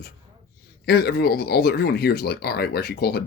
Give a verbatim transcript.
And everyone, all the, everyone here is like, all right, we're actually qualified